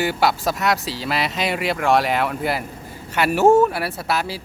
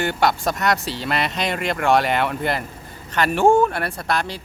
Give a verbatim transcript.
คือปรับสภาพสีมาให้เรียบร้อยแล้วเพื่อนคันนู้นอันนั้นสตาร์ทไม่